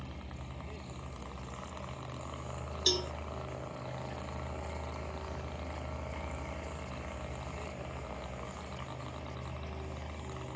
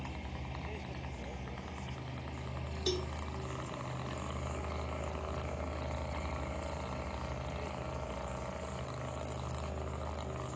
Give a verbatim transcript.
(no speech)